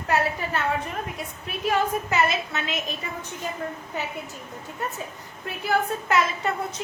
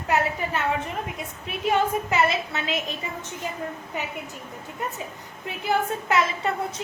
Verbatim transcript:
প্যালেটটা নেওয়ার জন্য, because pretty অলসেট palette মানে এটা হচ্ছে কি আপনার প্যাকেজিংটা, ঠিক আছে? প্রিটি অলসেট প্যালেটটা হচ্ছে